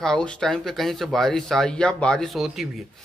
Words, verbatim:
उस टाइम पे कहीं से बारिश आई या बारिश होती भी है